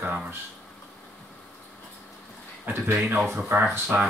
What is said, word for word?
kamers. Met de benen over elkaar geslagen.